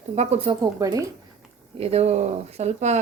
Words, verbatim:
ತುಂಬ ಕುದಿಸೋಕೆ ಹೋಗಬೇಡಿ. ಇದು ಸ್ವಲ್ಪ